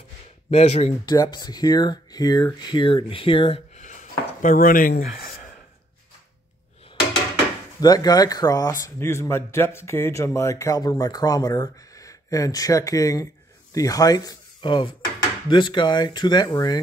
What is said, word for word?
measuring depth here, here, here, and here by running that guy across and using my depth gauge on my caliper micrometer and checking the height of this guy to that ring.